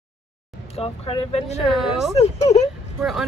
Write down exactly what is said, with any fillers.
Golf cart adventures. You know. We're on